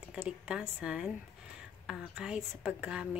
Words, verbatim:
kaligtasan uh, kahit sa paggamit